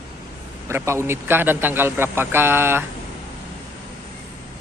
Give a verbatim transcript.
Berapa unitkah dan tanggal berapakah